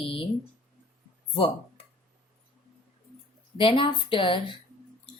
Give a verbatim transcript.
in verb. Then after